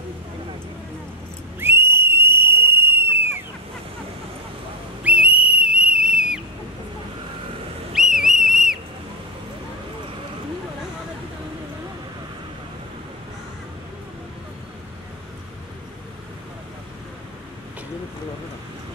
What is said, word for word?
Yeni programı.